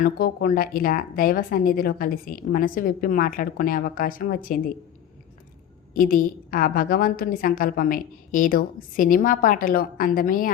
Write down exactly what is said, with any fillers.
అనుకోకుండా ఇలా దైవ సన్నిధిలో కలిసి మనసు విప్పి మాట్లాడుకునే అవకాశం వచ్చింది. ఇది ఆ భగవంతుని సంకల్పమే. ఏదో సినిమా పాటలో అందమే